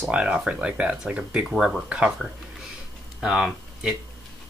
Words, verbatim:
slide off right like that. It's like a big rubber cover. Um, it